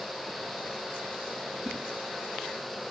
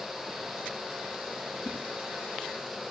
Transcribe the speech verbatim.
(no speech)